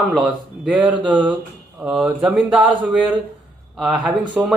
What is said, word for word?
laws. There the uh, zamindars were uh, having so much